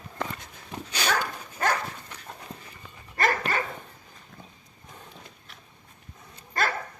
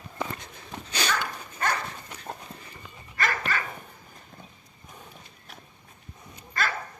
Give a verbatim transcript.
(no speech)